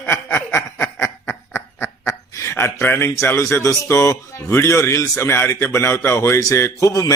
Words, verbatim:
આ ટ્રેનિંગ ચાલુ છે દોસ્તો. વિડીયો રીલ્સ અમે આ રીતે બનાવતા હોય છે. ખૂબ